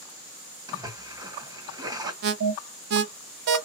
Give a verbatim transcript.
(no speech)